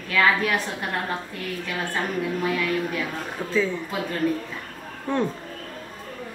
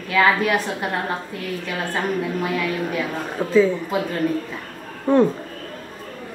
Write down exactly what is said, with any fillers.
हे आधी असं करावं लागते त्याला चांगलं मया येऊ द्यावा ते पंधरा निघता